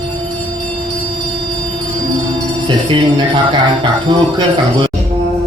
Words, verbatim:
เสร็จสิ้นนะครับการปักธูปเครื่องสังเวย